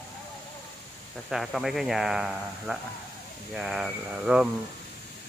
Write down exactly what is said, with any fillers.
xa xa có mấy cái nhà là, nhà là rơm